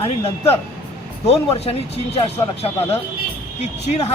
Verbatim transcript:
आणि नंतर दोन वर्षांनी चीनच्या अशा लक्षात आलं की चीन हा